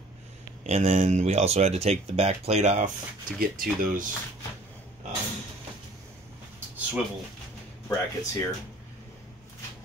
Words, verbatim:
And then we also had to take the back plate off to get to those um, swivel brackets here.